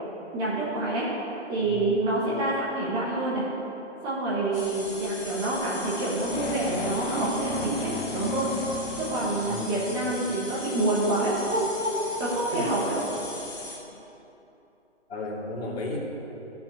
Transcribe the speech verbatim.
nhắm nước ngoài ấy, thì nó sẽ đa dạng thể loại hơn này. Xong rồi nhạc kiểu nó cảm thấy kiểu nó vui vẻ, nó có cái tính cách của nó hơn. Chứ còn Việt Nam thì nó bị buồn quá ấy, nó không thể học được. Ờ, cũng đồng ý.